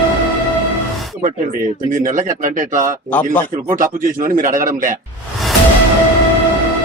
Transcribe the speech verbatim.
పట్టండి తొమ్మిది నెలలకి ఎట్లా అంటే ఎట్లా ఎనిమిది లక్షల కోట్లు అప్పు చేసిన మీరు అడగడం లే.